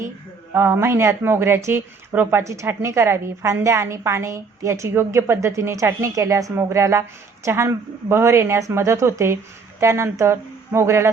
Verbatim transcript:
महिन्यात मोगऱ्याची रोपाची छाटणी करावी। फांद्या आणि पाने याची योग्य पद्धतीने छाटणी केल्यास मोगऱ्याला छान बहर येण्यास मदत होते। त्यानंतर मोगऱ्याला